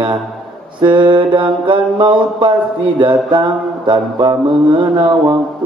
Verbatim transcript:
Sedangkan maut pasti datang tanpa mengenal waktu.